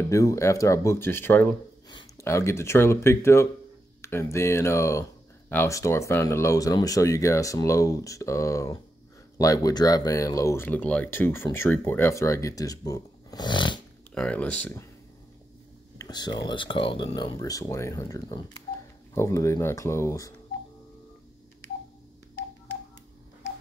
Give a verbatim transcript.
do after I book this trailer. I'll get the trailer picked up, and then uh, I'll start finding the loads. And I'm gonna show you guys some loads, uh, like what dry van loads look like too from Shreveport after I get this book. All right, let's see. So let's call the number. It's one eight hundred number. Hopefully they're not closed.